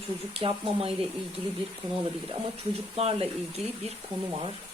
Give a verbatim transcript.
çocuk yapmama ile ilgili bir konu olabilir. Ama çocuklarla ilgili bir konu var.